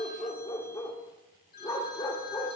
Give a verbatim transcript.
(no speech)